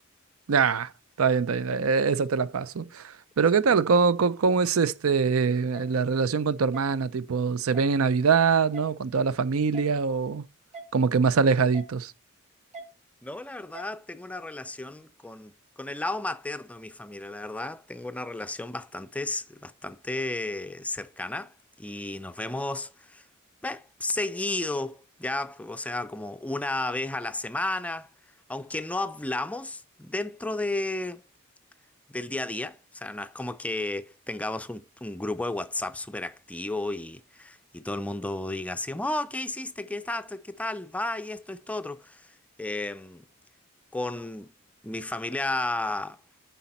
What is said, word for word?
Nah, está bien, está bien, e- esa te la paso. Pero ¿qué tal? ¿Cómo, cómo- cómo es este la relación con tu hermana? Tipo, ¿se ven en Navidad, ¿no? Con toda la familia o como que más alejaditos? No, la verdad, tengo una relación con, con el lado materno de mi familia, la verdad, tengo una relación bastante, bastante cercana y nos vemos eh, seguido, ya, o sea, como una vez a la semana, aunque no hablamos dentro de, del día a día, o sea, no es como que tengamos un, un grupo de WhatsApp súper activo y, y todo el mundo diga así, oh, ¿qué hiciste? ¿Qué tal? ¿Qué tal? Va y esto, esto, otro. Em, con mi familia